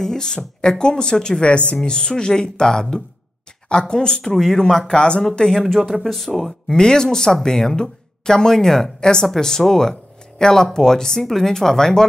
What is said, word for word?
isso. É como se eu tivesse me sujeitado a construir uma casa no terreno de outra pessoa, mesmo sabendo que amanhã essa pessoa ela pode simplesmente falar, vai embora